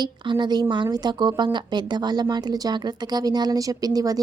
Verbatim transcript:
అన్నది మాన్విత కోపంగా. పెద్దవాళ్ళ మాటలు జాగ్రత్తగా వినాలని చెప్పింది వదిన.